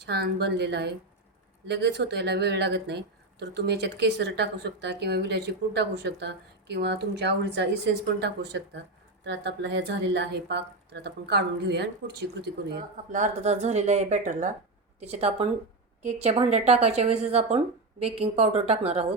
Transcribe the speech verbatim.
छान बनलेला आहे, लगेच होतं, याला वेळ लागत नाही. तर तुम्ही याच्यात केसर टाकू शकता किंवा विड्याची पूड टाकू शकता किंवा तुमच्या आवडीचा इसेन्स पण टाकू शकता. तर आता आपला हे झालेला आहे पाक. तर आता आपण काढून घेऊया आणि पुढची कृती करूया. आपला अर्धा तास झालेला आहे बॅटरला. त्याच्यात आपण केकच्या भांड्यात टाकायच्या वेळेसच आपण बेकिंग पावडर टाकणार आहोत.